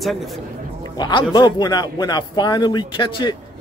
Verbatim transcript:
Technically. Well, I love when I when I finally catch it